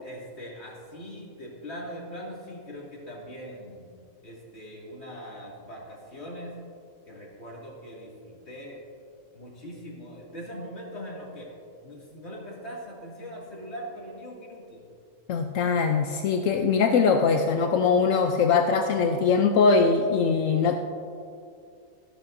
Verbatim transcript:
Este, así, de plano, de plano, sí, creo que también, este, unas vacaciones que recuerdo que disfruté muchísimo, de esos momentos en los que no, no le prestas atención al celular, pero ni un minuto. Total, sí, que mirá qué loco eso, ¿no? Como uno se va atrás en el tiempo y, y no